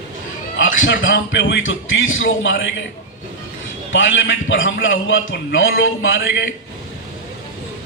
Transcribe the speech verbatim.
अक्षरधाम पे हुई तो तीस लोग मारे गए, पार्लियामेंट पर हमला हुआ तो नौ लोग मारे गए।